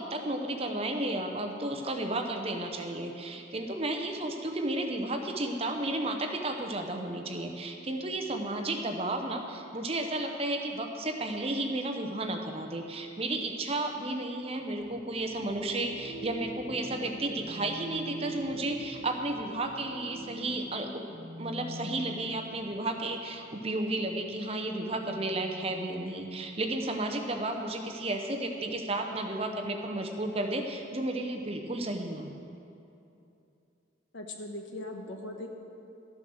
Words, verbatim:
तक नौकरी करवाएँगे आप? अब तो उसका विवाह कर देना चाहिए। किंतु मैं ये सोचती हूँ कि मेरे विवाह की चिंता मेरे माता-पिता को ज़्यादा होनी चाहिए। किंतु ये सामाजिक दबाव ना मुझे ऐसा लगता है कि वक़्त से पहले ही मेरा विवाह ना करा दे। मेरी इच्छा भी नहीं है, मेरे को कोई ऐसा मनुष्य या मेरे को कोई ऐसा व्यक्ति दिखाई ही नहीं देता जो मुझे अपने विवाह के लिए सही अ, उप मतलब सही लगे या अपने विवाह के उपयोगी लगे कि हाँ, ये विवाह करने लायक है भी या नहीं। लेकिन सामाजिक दबाव मुझे किसी ऐसे व्यक्ति के साथ ना विवाह करने पर मजबूर कर दे, जो मेरे लिए बिल्कुल सही ना हो। सच में देखिए आप बहुत एक